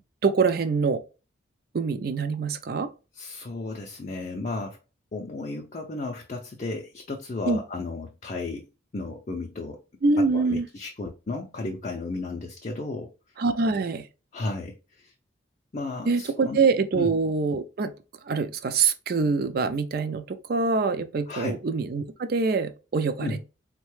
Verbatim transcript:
どこら辺の海になりますか？そうですね。まあ、思い浮かぶのはふたつで、ひとつうん。はあの、タイの海と、うあとはメんうん。キシコのカリブ海の海なんですけど、はい。はい。まあ、で、そこそので、えっうん、と、ま、あるんですか、スキューバみたいのとか、やっぱりはい。こう海の中で泳がれうん。